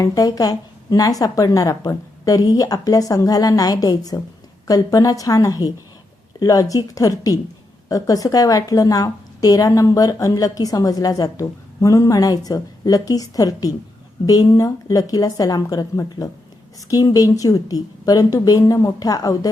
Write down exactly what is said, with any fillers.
म्हणताय काय, नाही सापडणार आपण, तरीही आपल्या संघाला नाही द्यायचं. कल्पना छान आहे. Logic thirteen. कसं काय वाटलं नाव? तेरा नंबर अनलकी समजला जातो, म्हणून म्हणायचं लकीज थर्टीन. बेननं लकीला सलाम करत म्हटलं. स्कीम बेनची होती, परंतु बेननं मोठ्या अवध